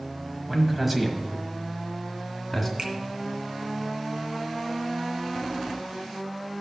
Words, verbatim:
When could I see him? As